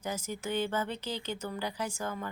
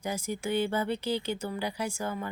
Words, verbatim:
চাচ্ছি। তো এইভাবে কে কে তোমরা খাইছো আমার